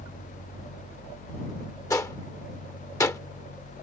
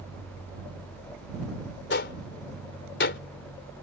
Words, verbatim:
(no speech)